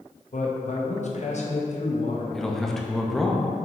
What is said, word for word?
But by roots passing it through water? It'll have to go up raw.